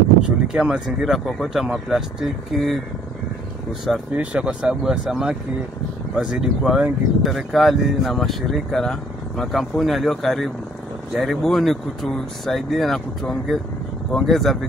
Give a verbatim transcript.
kushughulikia mazingira, kuokota maplastiki, kusafisha kwa sababu ya samaki wazidi kuwa wengi. Serikali na mashirika na makampuni yaliyo karibu, jaribuni kutusaidia na kutuongeza